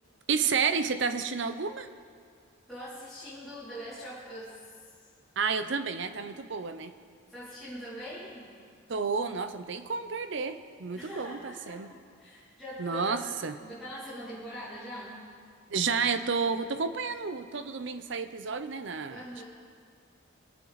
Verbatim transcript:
E série, você tá assistindo alguma? Tô assistindo The Last of Us. Ah, eu também, é, tá muito boa, né? Você tá assistindo também? Tô, nossa, não tem como perder. Muito bom tá sendo. Já tá, Nossa, já tá na segunda temporada, já? já eu tô, eu tô acompanhando todo domingo sai episódio, né, na, Aham.